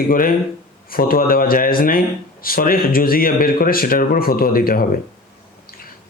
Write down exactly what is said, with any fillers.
করে ফতোয়া দেওয়া জায়েজ নেই, সরিহ জুজিয়া বের করে সেটার উপর ফতোয়া দিতে হবে।